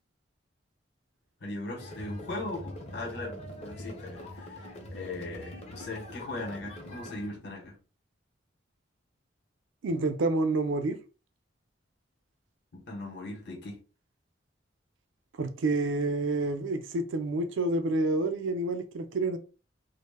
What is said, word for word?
Mario Bros. ¿Es un juego? Ah, claro, no existe acá. Eh, no sé, ¿qué juegan acá? ¿Cómo se divierten acá? Intentamos no morir ¿Intentan no morir de qué? porque existen muchos depredadores y animales que nos quieren